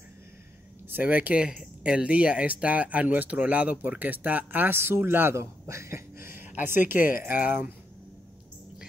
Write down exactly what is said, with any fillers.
Se ve que el día está a nuestro lado porque está a su lado. Así que uh,